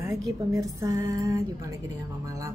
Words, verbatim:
Pagi pemirsa, jumpa lagi dengan Mama Love